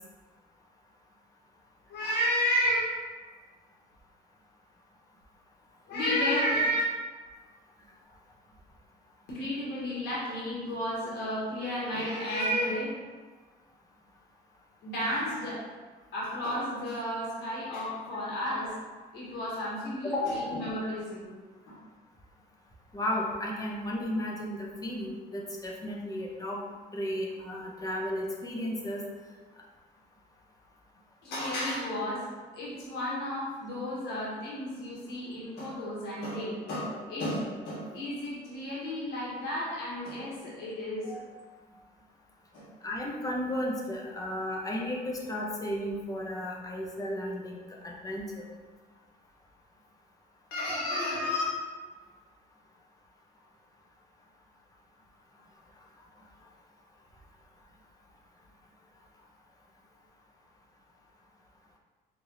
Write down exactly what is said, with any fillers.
Incredibly lucky, it was a clear night and they danced across the sky of, for hours. It was absolutely mesmerizing. Wow, I can only imagine the feeling. That's definitely a top tra- uh, travel experiences. It really was. It's one of those uh, things you see in photos and think, it is it really like that? And yes, it is. I am convinced uh, I need to start saving for a Icelandic adventure.